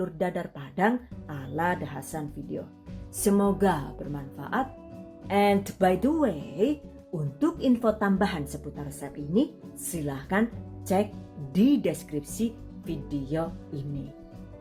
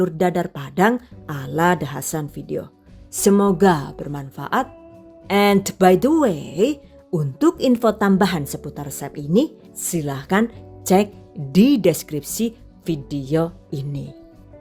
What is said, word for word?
Nur Dadar Padang ala The Hasan Video. Semoga bermanfaat. And by the way, untuk info tambahan seputar resep ini, silahkan cek di deskripsi video ini.